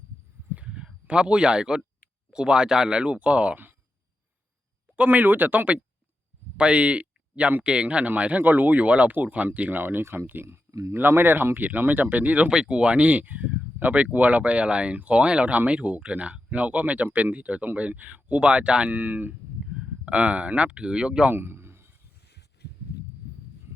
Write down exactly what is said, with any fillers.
พระผู้ใหญ่ก็ครูบาอาจารย์หลายรูปก็ก็ไม่รู้จะต้องไปไปยำเกรงท่านทำไมท่านก็รู้อยู่ว่าเราพูดความจริงเรานี่ความจริงเราไม่ได้ทำผิดเราไม่จำเป็นที่ต้องไปกลัวนี่เราไปกลัวเราไปอะไรขอให้เราทำให้ถูกเถอะนะเราก็ไม่จำเป็นที่จะต้องไปครูบาอาจารย์เอ่อนับถือยกย่อง